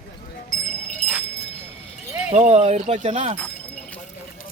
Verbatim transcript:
so ఇరుపచ్చనా